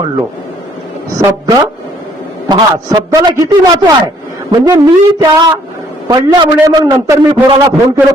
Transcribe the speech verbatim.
म्हणलो शब्द पहा, शब्दाला किती महत्व आहे. म्हणजे मी त्या पडल्यामुळे मग नंतर मी पोराला फोन केला,